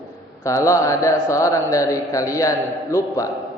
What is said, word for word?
kalau ada seorang dari kalian lupa